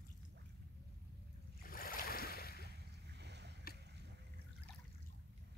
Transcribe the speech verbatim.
(no speech)